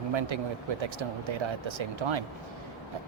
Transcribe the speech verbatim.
augmenting it with external data at the same time.